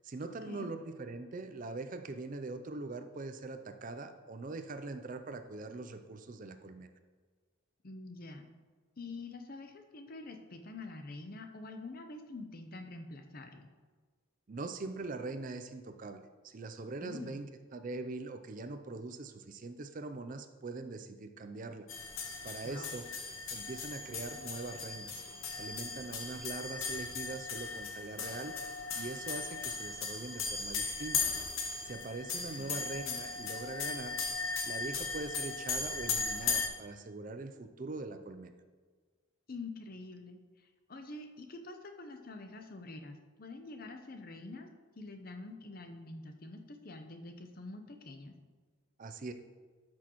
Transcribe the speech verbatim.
Si notan un olor diferente, la abeja que viene de otro lugar puede ser atacada o no dejarla entrar para cuidar los recursos de la colmena. Mm, ya. ¿Y las abejas siempre respetan a la reina o alguna vez intentan reemplazarla? No siempre la reina es intocable. Si las obreras ven Mm, que está débil o que ya no produce suficientes feromonas, pueden decidir cambiarla. Para ah, esto, empiezan a crear nuevas reinas. Alimentan a unas larvas elegidas solo con jalea real y eso hace que se desarrollen de forma distinta. Si aparece una nueva reina y logra ganar, la vieja puede ser echada o eliminada para asegurar el futuro de la colmena. increíble. Oye, ¿y qué pasa con las abejas obreras? ¿Pueden llegar a ser reinas si les dan la alimentación especial desde que son muy pequeñas? Así es.